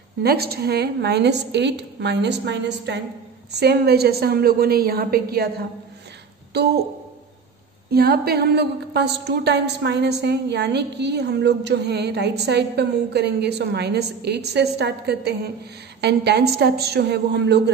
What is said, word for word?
Next है minus eight minus minus ten, same way जैसा हम लोगों ने यहाँ पे किया था। तो यहाँ पे हम लोगों के पास टू टाइम्स माइनस है, यानी कि हम लोग जो है राइट साइड पे मूव करेंगे। सो माइनस एट से स्टार्ट करते हैं एंड टेन स्टेप्स जो है वो हम लोग